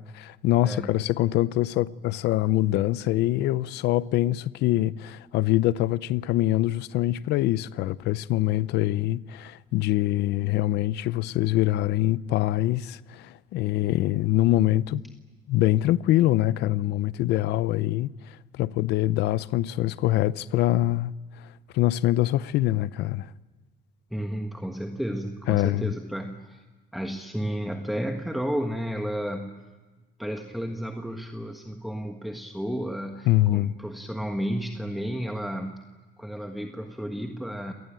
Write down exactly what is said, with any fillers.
Nossa, cara, você contando toda essa, essa mudança aí, eu só penso que a vida estava te encaminhando justamente para isso, cara, para esse momento aí de realmente vocês virarem pais e num momento bem tranquilo, né, cara, no momento ideal aí para poder dar as condições corretas para o nascimento da sua filha, né, cara? Uhum, com certeza, com É, certeza. Pra, assim, até a Carol, né? Ela parece que ela desabrochou assim como pessoa, como uhum, profissionalmente também. Ela, quando ela veio para Floripa.